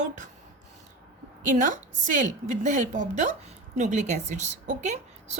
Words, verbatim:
out in a cell with the help of the nucleic acids. Okay, so